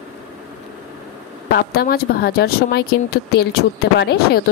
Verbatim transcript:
পাবদা মাছ ভাজার সময় কিন্তু তেল ছুটতে পারে, সেহেতু